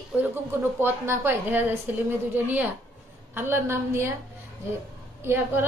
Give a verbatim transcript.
ওইরকম কোনো পথ না পাই, দেখা যায় ছেলে মেয়ে দুইটা নিয়ে আল্লাহর নাম নিয়ে যে ইয়া করা